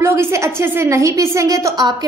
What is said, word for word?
लोग इसे अच्छे से नहीं पीसेंगे तो आपके